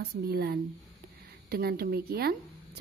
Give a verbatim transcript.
sembilan. Dengan demikian